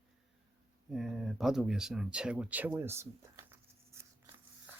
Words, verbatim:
바둑에서는 최고 최고였습니다.